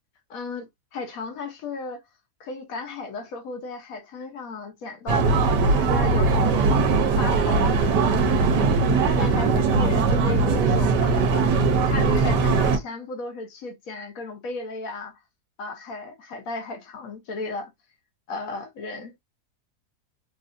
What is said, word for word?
嗯，海肠它是可以赶海的时候在海滩上捡到的，就是有一种黄金发财，就是在海上就会看着海滩上全部都是去捡各种贝类呀、啊、海海带、海肠之类的呃人。